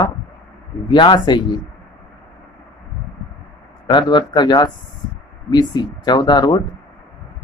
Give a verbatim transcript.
व्यास है ये, अर्धवर्त का व्यास बी सी, चौदह रूट